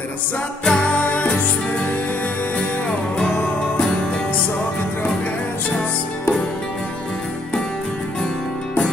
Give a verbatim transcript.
Teraz zatańczmy, o, daj sobie trochę czasu.